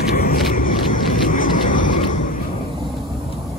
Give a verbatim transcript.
(no speech)